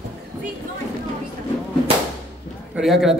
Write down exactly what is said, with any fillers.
Pero ya que la